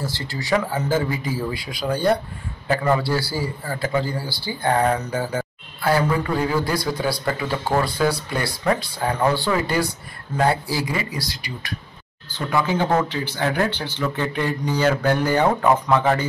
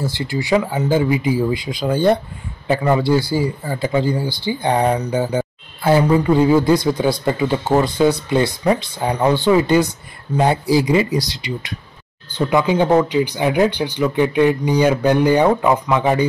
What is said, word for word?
institution under V T U, Visvesvaraya Technology, uh, Technology University, and uh, I am going to review this with respect to the courses, placements, and also it is N A C A grade institute. So talking about its address, it's located near Bell Layout of Makadi